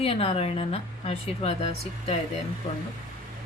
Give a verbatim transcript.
ಸೂರ್ಯನಾರಾಯಣನ ಆಶೀರ್ವಾದ ಸಿಗ್ತಾ ಇದೆ ಅಂದ್ಕೊಂಡು